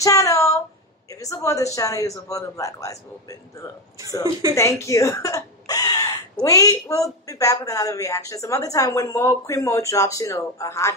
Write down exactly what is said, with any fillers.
channel. If you support this channel, you support the Black Lives Movement. So thank you. We will be back with another reaction some other time when more Queen Mo drops, you know, a hot